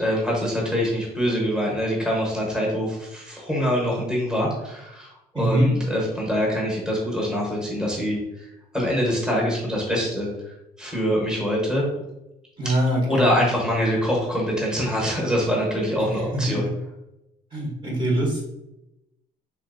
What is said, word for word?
ähm, hat es natürlich nicht böse gemeint, ne? Die kam aus 'ner Zeit, wo F Hunger noch 'n Ding war. Mhm. Und, äh, von daher kann ich das gut aus nachvollziehen, dass sie am Ende des Tages nur das Beste für mich wollte Ah, okay. oder einfach mangelnde Kochkompetenzen hat. Das war natürlich auch 'ne Option. Okay, lus